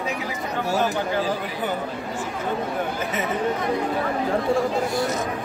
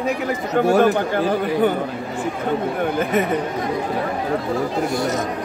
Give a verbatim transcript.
Ini kita